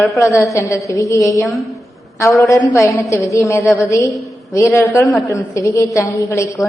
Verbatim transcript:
ஜெயபிரதா சென்ற சிவிகையையும் அவளுடன் பயணித்த விஜய மேதாபதி வீரர்கள் மற்றும் சிவிகை தங்கிகளை